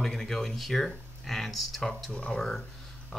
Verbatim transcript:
going to go in here and talk to our